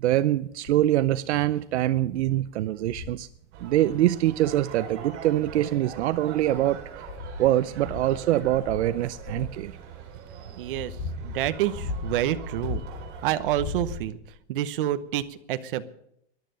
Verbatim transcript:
then slowly understand timing in conversations. They, this teaches us that the good communication is not only about words but also about awareness and care. Yes, that is very true. I also feel this show teach accept